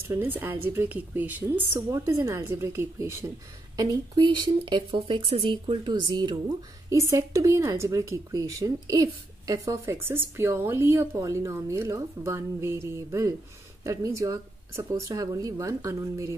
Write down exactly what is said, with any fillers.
One is algebraic equations. So what is an algebraic equation? An equation f of x is equal to zero is said to be an algebraic equation if f of x is purely a polynomial of one variable. That means you are supposed to have only one unknown variable.